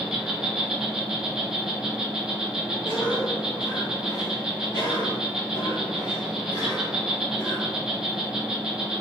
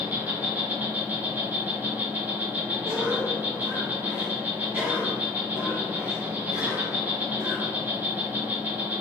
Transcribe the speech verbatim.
(no speech)